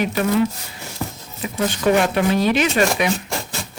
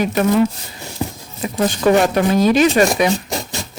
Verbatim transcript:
І тому так важкувато мені різати.